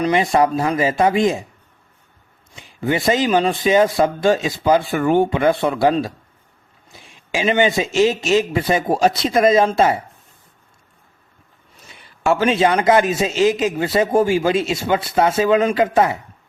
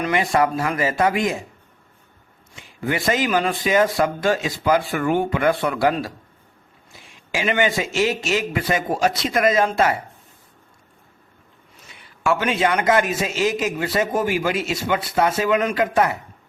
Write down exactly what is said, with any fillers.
में सावधान रहता भी है। विषयी मनुष्य शब्द, स्पर्श, रूप, रस और गंध, इनमें से एक एक विषय को अच्छी तरह जानता है। अपनी जानकारी से एक एक विषय को भी बड़ी स्पष्टता से वर्णन करता है।